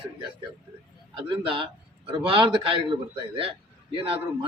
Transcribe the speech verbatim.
ಜಾಸ್ತಿ ಆಗ್ತದೆ. ಅದರಿಂದ ಬರಬಾರ್ದ ಕಾಯಿಲೆಗಳು ಬರ್ತಾ ಇದೆ. ಏನಾದರೂ